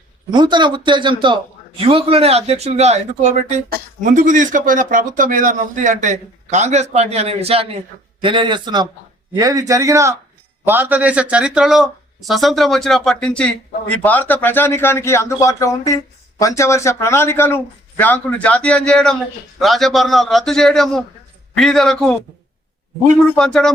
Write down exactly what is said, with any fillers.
నూతన ఉత్తేజంతో యువకులనే అధ్యక్షులుగా ఎన్నుకోబెట్టి ముందుకు తీసుకుపోయిన ప్రభుత్వం ఏదైనా ఉంది అంటే కాంగ్రెస్ పార్టీ అనే విషయాన్ని తెలియజేస్తున్నాం. ఏది జరిగినా భారతదేశ చరిత్రలో స్వతంత్రం వచ్చినప్పటి నుంచి ఈ భారత ప్రజానికానికి అందుబాటులో ఉండి పంచవర్ష ప్రణాళికలు, బ్యాంకులు జాతీయం చేయడము, రాజభరణాలు రద్దు చేయడము, బీదలకు భూములు పంచడం,